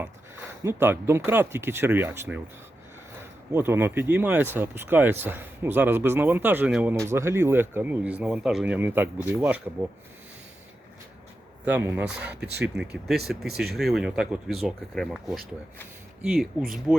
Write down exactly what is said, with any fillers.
Ну так, домкрат тільки черв'ячний. От. От воно підіймається, опускається. Ну, зараз без навантаження воно взагалі легко. Ну і з навантаженням не так буде і важко, бо там у нас підшипники. десять тисяч гривень отак от візок окремо коштує. І у зборі